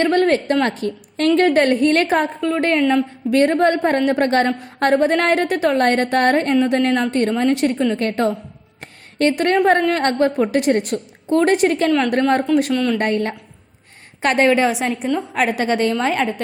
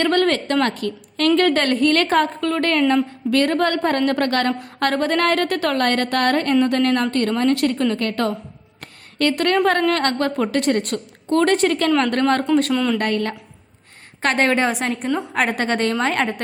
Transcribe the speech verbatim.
ബീർബൽ വ്യക്തമാക്കി. എങ്കിൽ ഡൽഹിയിലെ കാക്കകളുടെ എണ്ണം ബീർബൽ പറഞ്ഞ പ്രകാരം അറുപതിനായിരത്തി തൊള്ളായിരത്തി ആറ് എന്ന് തന്നെ നാം തീരുമാനിച്ചിരിക്കുന്നു കേട്ടോ. ഇത്രയും പറഞ്ഞ് അക്ബർ പൊട്ടിച്ചിരിച്ചു. കൂടെ ചിരിക്കാൻ മന്ത്രിമാർക്കും വിഷമമുണ്ടായില്ല. കഥ ഇവിടെ അവസാനിക്കുന്നു. അടുത്ത കഥയുമായി അടുത്ത